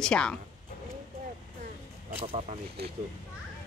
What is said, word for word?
强。Apa-apa nih itu.